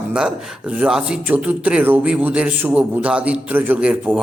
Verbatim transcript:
রাশির চতুর্থে রবি বুধের শুভ বুধাদিত্য যোগের প্রভাব